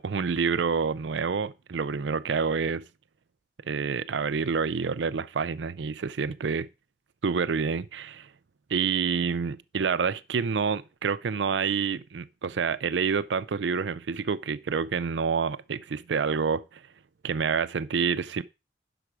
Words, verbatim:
un libro nuevo, lo primero que hago es eh, abrirlo y oler las páginas y se siente súper bien. Y, y la verdad es que no, creo que no hay, o sea, he leído tantos libros en físico que creo que no existe algo que me haga sentir, sí.